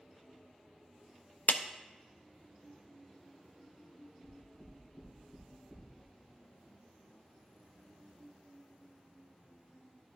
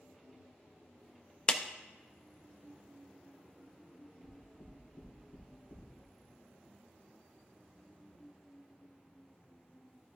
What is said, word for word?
(no speech)